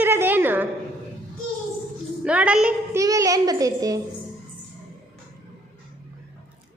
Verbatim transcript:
ಇರೋದೇನು ನೋಡಲ್ಲಿ ಟಿವಿಯಲ್ಲಿ ಏನು ಬರ್ತೈತೆ?